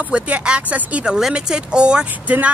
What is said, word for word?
with their access either limited or denied.